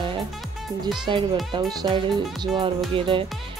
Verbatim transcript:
जिस साइड भरता है उस साइड ज्वार वगैरह